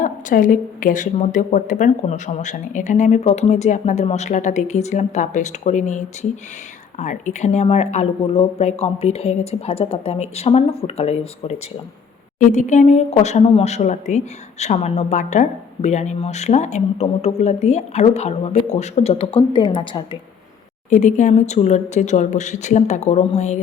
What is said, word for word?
চাইলে গ্যাসের মধ্যেও করতে পারেন, কোনো সমস্যা নেই। এখানে আমি প্রথমে যে আপনাদের মশলাটা দেখিয়েছিলাম তা পেস্ট করে নিয়েছি। আর এখানে আমার আলুগুলো প্রায় কমপ্লিট হয়ে গেছে ভাজা, তাতে আমি সামান্য ফুড কালার ইউজ করেছিলাম। এদিকে আমি কষানো মশলাতে সামান্য বাটার, বিরিয়ানি মশলা এবং টমেটোগুলো দিয়ে আরও ভালোভাবে কষবো যতক্ষণ তেল না ছাড়বে। এদিকে আমি চুলোর যে জল বসিয়েছিলাম তা গরম হয়ে গেছে।